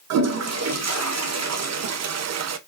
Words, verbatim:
(no speech)